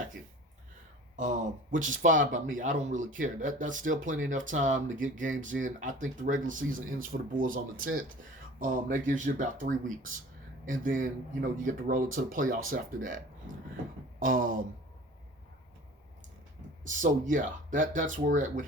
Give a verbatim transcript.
Um, which is fine by me. I don't really care. That that's still plenty enough time to get games in. I think the regular season ends for the Bulls on the tenth. Um, that gives you about three weeks. And then, you know, you get to roll into the playoffs after that. Um, so, yeah, that, that's where we're at with